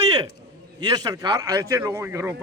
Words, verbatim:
है। ये सरकार ऐसे लोगों के घरों पर